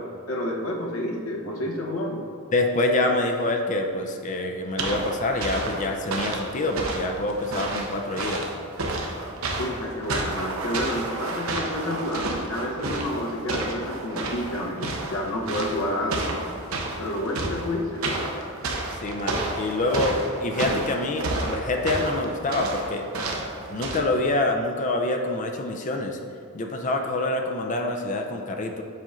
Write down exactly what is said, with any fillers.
Pero después vos seguiste, vos seguiste jugando. Después ya me dijo él que pues que, que me lo iba a pasar y ya, pues, ya tenía sentido porque ya el juego pesaba como cuatro días. Puta, qué bueno, qué bueno. Lo que pasa es que después de jugar, a veces uno se queda como chica, ya no puede jugar algo. Pero lo bueno que fuiste. Sí, man. Y luego, y fíjate que a mí el G T A no me gustaba porque nunca lo había, nunca había como hecho misiones. Yo pensaba que solo era como andar en una ciudad con carrito.